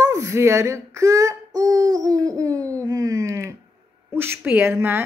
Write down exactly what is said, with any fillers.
Vão ver que o, o, o, o esperma